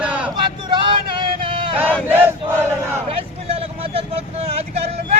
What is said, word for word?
కాంగ్రెస్ పాలన రైస్ మిల్లర్లకు మద్దతు పలుకుతున్న అధికారులను